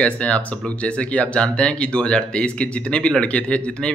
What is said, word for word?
कैसे हैं आप सब लोग। जैसे कि आप जानते हैं कि दो हज़ार तेईस के जितने भी लड़के थे, जितने